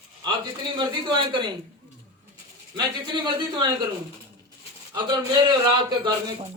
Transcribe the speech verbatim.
आप जितनी मर्जी दुआएं करें, मैं जितनी मर्जी दुआएं करूं, अगर मेरे और आपके घर में